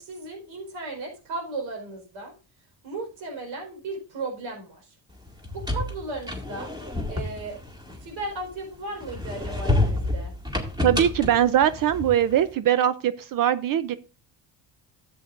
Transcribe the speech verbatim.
Sizin internet kablolarınızda muhtemelen bir problem var. Bu kablolarınızda e, fiber altyapı var mıydı acaba evinizde? Tabii ki ben zaten bu eve fiber altyapısı var diye